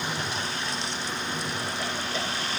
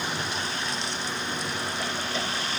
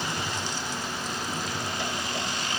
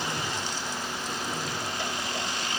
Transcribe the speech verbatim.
(no speech)